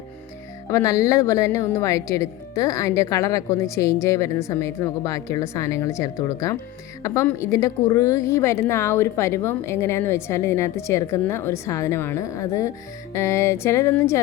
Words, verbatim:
അപ്പോൾ നല്ലതുപോലെ തന്നെ ഒന്ന് വഴറ്റിയെടുത്ത് അതിൻ്റെ കളറൊക്കെ ഒന്ന് ചേഞ്ച് ആയി വരുന്ന സമയത്ത് നമുക്ക് ബാക്കിയുള്ള സാധനങ്ങൾ ചേർത്ത് കൊടുക്കാം. അപ്പം ഇതിൻ്റെ കുറുകി വരുന്ന ആ ഒരു പരുവം എങ്ങനെയാണെന്ന് വെച്ചാൽ ഇതിനകത്ത് ചേർക്കുന്ന ഒരു സാധനമാണ്. അത് ചിലരൊന്നും